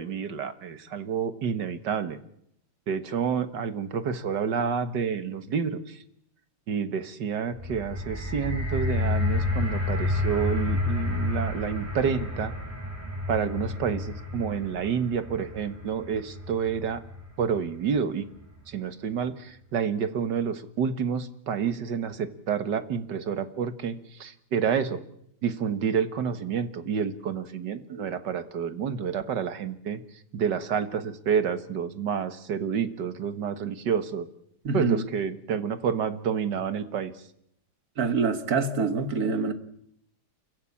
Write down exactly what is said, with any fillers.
vivirla, es algo inevitable. De hecho, algún profesor hablaba de los libros y decía que hace cientos de años, cuando apareció l- la, la imprenta, para algunos países como en la India, por ejemplo, esto era prohibido y, si no estoy mal, la India fue uno de los últimos países en aceptar la impresora porque era eso, difundir el conocimiento, y el conocimiento no era para todo el mundo, era para la gente de las altas esferas, los más eruditos, los más religiosos, pues los Ujú. que de alguna forma dominaban el país. La- las castas, ¿no? Que le llaman.